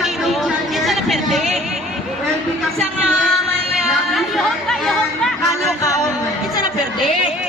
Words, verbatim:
Isang may... Ano ka? Isa na perde.